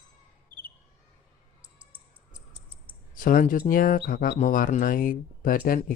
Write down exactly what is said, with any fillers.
Selanjutnya kakak mewarnai badan